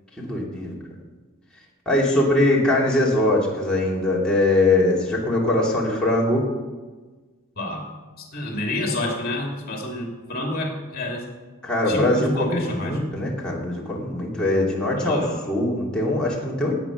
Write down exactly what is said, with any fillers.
Que doideira, cara. Aí, sobre carnes exóticas ainda. É, você já comeu coração de frango? Ó, nem é exótico, né? Coração de frango é, é Cara, o típico de Brasil come qualquer churrasco. muito, né, cara? O Brasil come muito. É de norte ao Ó, sul. Não tem um, acho que não tem um